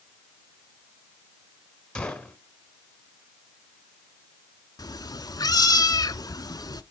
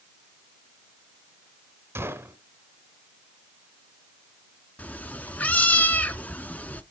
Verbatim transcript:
(no speech)